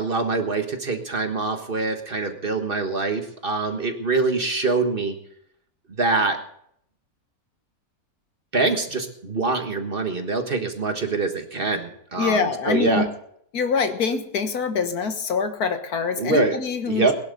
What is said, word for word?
allow my wife to take time off with, kind of build my life. Um, it really showed me that banks just want your money and they'll take as much of it as they can. Um, Yeah, so I yeah. mean, you're right. Bank banks are a business, so are credit cards. Right. Anybody who's Yep.